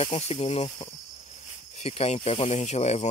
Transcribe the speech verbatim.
Tá conseguindo ficar em pé quando a gente levanta.